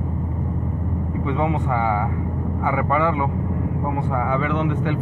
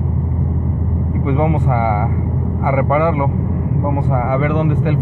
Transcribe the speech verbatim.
y pues vamos a, a repararlo. Vamos a, a ver dónde está el